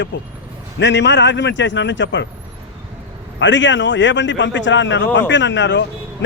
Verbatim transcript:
చెప్పు, నేను ఈ మారి ఆర్గ్యుమెంట్ చేసినాను చెప్పాడు. అడిగాను ఏ బండి పంపించరా అన్నాను, పంపినన్నారు.